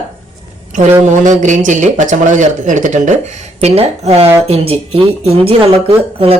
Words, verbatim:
ഒരു മൂന്ന് green chilli പച്ചമുളക് ചേർത്ത് എടുത്തിട്ടുണ്ട്. പിന്നെ ഇഞ്ചി. ഈ ഇഞ്ചി നമുക്ക്